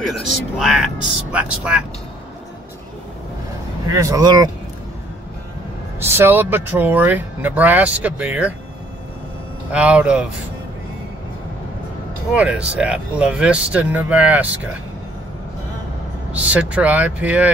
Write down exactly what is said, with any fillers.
Look at the splat, splat, splat. Here's a little celebratory Nebraska beer out of, what is that? La Vista, Nebraska. Citra I P A.